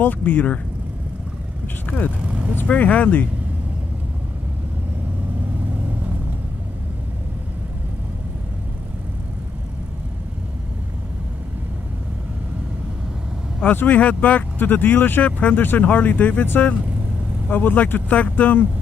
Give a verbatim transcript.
voltmeter, which is good. It's very handy. As we head back to the dealership, Henderson Harley Davidson, I would like to thank them